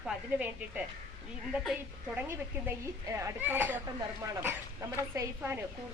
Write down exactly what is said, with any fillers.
അപ്പൊ അതിന് വേണ്ടിയിട്ട് ഇന്നത്തെ ഈ തുടങ്ങി വെക്കുന്ന ഈ അടുക്കളത്തോട്ടം നിർമ്മാണം നമ്മുടെ സൈഫാന്